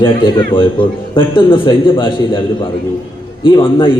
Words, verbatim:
ായിട്ടൊക്കെ പോയപ്പോൾ പെട്ടെന്ന് ഫ്രഞ്ച് ഭാഷയിൽ അവർ പറഞ്ഞു, ഈ വന്ന ഈ